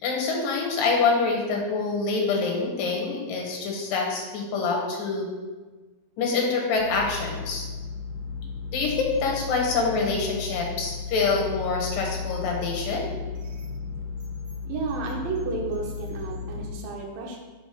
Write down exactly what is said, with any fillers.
And sometimes I wonder if the whole labeling thing is just sets people up to misinterpret actions. Do you think that's why some relationships feel more stressful than they should? Yeah, I think labels can add unnecessary pressure.